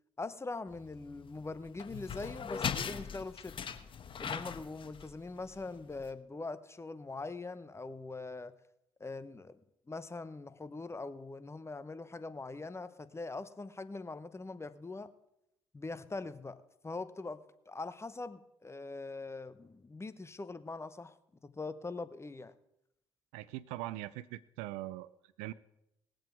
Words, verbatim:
اسرع من المبرمجين اللي زيه بس بدهم يشتغلوا في شركه، ان هم بيبقوا ملتزمين مثلا ب- بوقت شغل معين، او آه، آه، مثلا حضور، او ان هم يعملوا حاجه معينه، فتلاقي اصلا حجم المعلومات اللي هم بياخدوها بيختلف بقى. فهو بتبقى على حسب آه، بيئه الشغل بمعنى اصح بتتطلب ايه يعني. اكيد طبعا، هي فكره آه، زي ما